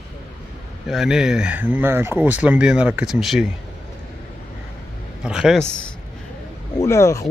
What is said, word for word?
يعني وسط المدينه راك كتمشي رخيص ولا